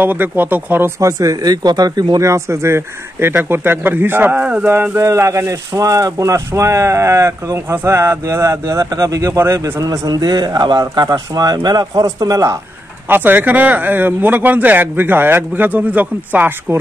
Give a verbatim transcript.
আমাদের কত খরচ হয়েছে এই কথা কি মনে আছে যে এটা করতে একবার হিসাব? লাগানোর সময় বোনার সময় একরকম খরচ হয়, দুই হাজার দুই হাজার টাকা বিঘে পরে বেসন মেশন দিয়ে, আবার কাটার সময় মেলা খরচ তো মেলা। আচ্ছা, এখানে মনে করেন যে এক বিঘা এক বিঘা জমি যখন চাষ করে